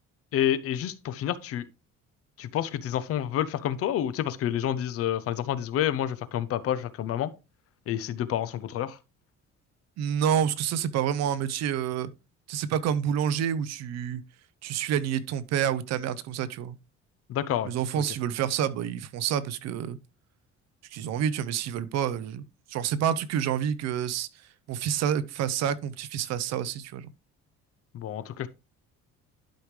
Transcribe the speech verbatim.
Et, et juste pour finir, tu, tu penses que tes enfants veulent faire comme toi? Ou tu sais, parce que les gens disent, euh, enfin les enfants disent, ouais, moi je vais faire comme papa, je vais faire comme maman. Et ses deux parents sont contrôleurs. Non, parce que ça, c'est pas vraiment un métier. euh, tu sais, c'est pas comme boulanger où tu, tu suis la lignée de ton père ou de ta mère, c'est comme ça, tu vois. D'accord, ouais. Les enfants, Ok. s'ils veulent faire ça, bah, ils feront ça parce que parce qu'ils ont envie, tu vois, mais s'ils veulent pas, euh, je- genre, c'est pas un truc que j'ai envie que s- mon fils sa- fasse ça, que mon petit-fils fasse ça aussi, tu vois. Genre. Bon, en tout cas,